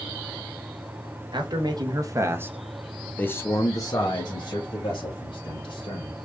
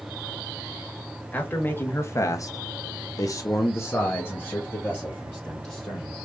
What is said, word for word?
After making her fast, they swarmed the sides and searched the vessel from stem to stern.